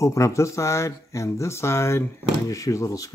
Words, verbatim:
open up this side and this side, and then you just use a little screw.